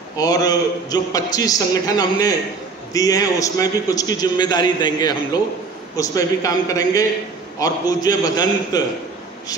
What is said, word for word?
और जो पच्चीस संगठन हमने दिए हैं उसमें भी कुछ की जिम्मेदारी देंगे हम लोग, उस पर भी काम करेंगे। और पूज्य भदंत